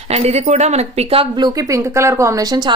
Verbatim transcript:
And ఇది కూడా మనకి పికాక్ బ్లూ కి పింక్ కలర్ కాంబినేషన్.